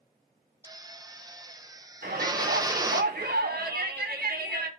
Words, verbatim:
(no speech)